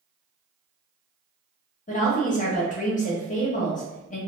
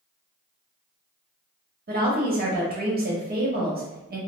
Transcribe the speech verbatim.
But all these are but dreams and fables, and